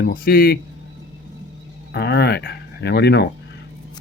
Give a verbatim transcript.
We'll see. All right. And what do you know?